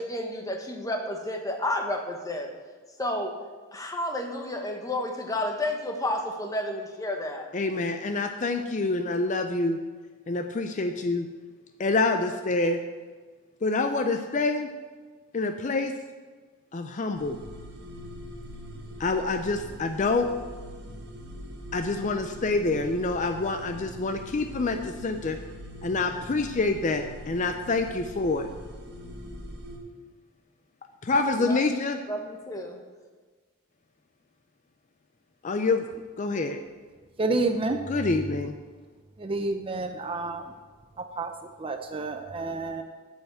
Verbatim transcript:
in you that you represent, that I represent. So, hallelujah and glory to God. And thank you, Apostle, for letting me share that. Amen. And I thank you and I love you and appreciate you. And I understand. But I want to stay in a place of humble. I, I just, I don't, I just want to stay there. You know, I want, I just want to keep him at the center. And I appreciate that. And I thank you for it. Prophet Zanisha. Love you too. Oh, you go ahead. Good evening. Good evening. Good evening, um, Apostle Fletcher, and